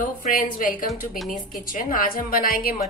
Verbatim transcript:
तो friends, welcome to बिनीज kitchen. आज हम बनाएंगे